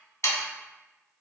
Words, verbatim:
(no speech)